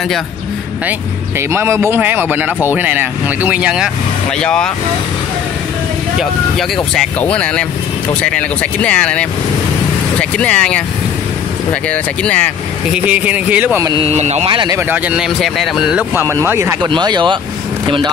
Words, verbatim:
Anh chưa? Đấy, thì mới mới bốn tháng mà bình đã phù thế này nè. Là cái nguyên nhân á là do do do cái cục sạc cũ nè anh em. Cục sạc này là cục sạc chín A nè anh em. Cục sạc chín A nha. Cục sạc sạc chín A. Khi khi khi khi, khi lúc mà mình mình nổ máy lên để mình đo cho anh em xem, đây là mình lúc mà mình mới vừa thay cái bình mới vô á thì mình đo